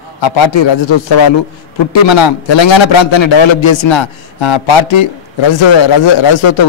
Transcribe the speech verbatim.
ఆ పార్టీ రజతోత్సవాలు పుట్టి మన తెలంగాణ ప్రాంతాన్ని డెవలప్ చేసిన పార్టీ రజత రజ రజతోత్సవ